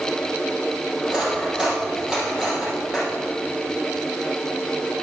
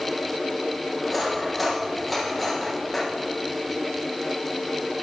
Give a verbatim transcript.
(no speech)